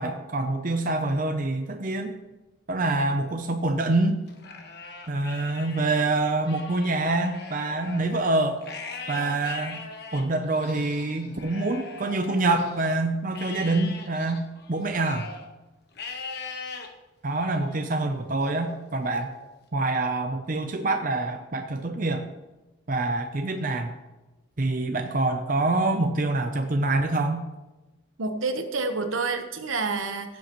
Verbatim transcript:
Đấy, còn mục tiêu xa vời hơn thì tất nhiên đó là một cuộc sống ổn định, à, về một ngôi nhà và lấy vợ ở, và ổn định rồi thì cũng muốn có nhiều thu nhập và lo cho gia đình, à, bố mẹ à. Đó là mục tiêu xa hơn của tôi á. Còn bạn, ngoài à, mục tiêu trước mắt là bạn cần tốt nghiệp và kiếm việc làm, thì bạn còn có mục tiêu nào trong tương lai nữa không? Mục tiêu tiếp theo của tôi chính là